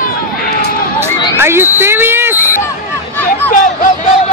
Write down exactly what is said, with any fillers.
Are you serious?